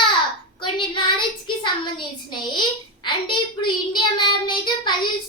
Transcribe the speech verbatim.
కొన్ని నాలెడ్జ్ కి సంబంధించినవి. అంటే ఇప్పుడు ఇండియా మ్యాప్ అయితే పజిల్స్